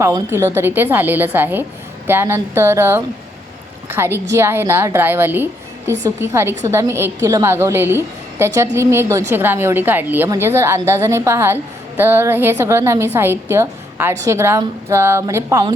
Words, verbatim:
पाऊण किलो तरी ते झालेलंच आहे. त्यानंतर खारीक जी आहे ना ड्रायवाली, ती सुकी खारीकसुद्धा मी एक किलो मागवलेली, त्याच्यातली मी एक दोनशे ग्राम एवढी काढली आहे. म्हणजे जर अंदाजाने पाहाल तर हे सगळं ना मी साहित्य आठशे ग्राम म्हणजे पाऊण